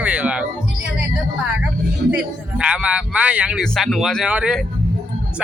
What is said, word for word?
เลยว่ะที่เรียกอะไรเรื่องปลาก็ตื่นเต้นถามมามาอย่างหรือสันหัวใช่ไหมดิ